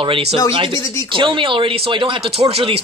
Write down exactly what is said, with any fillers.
already, so no, you I can be the decoy. Kill me already, so I don't have to torture these